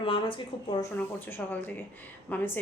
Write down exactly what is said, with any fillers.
মাম আজকে খুব পড়াশোনা করছে সকাল থেকে। মামি